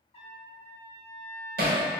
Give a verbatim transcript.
(no speech)